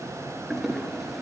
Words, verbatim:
(no speech)